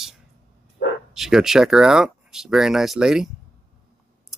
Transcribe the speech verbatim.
Should go check her out. She's a very nice lady.